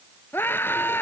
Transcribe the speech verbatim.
(no speech)